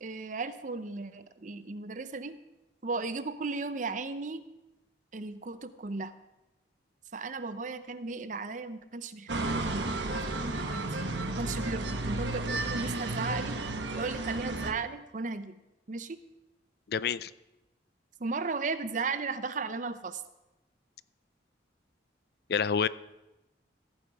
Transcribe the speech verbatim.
آه، عرفوا ال- المدرسة دي، بقوا يجيبوا كل يوم يا عيني الكتب كلها. فانا بابايا كان بيقلق عليا، ما كانش بيخليني اخد الحاجات دي، ما كانش بيرضى. كنت بفضل اقول له مش هتزعق لي، يقول لي خليها تزعق لك وانا هجيب. ماشي. جميل. في مره وهي بتزعق لي راح دخل علينا الفصل. يا لهوي.